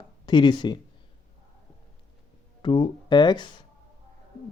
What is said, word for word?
three C two x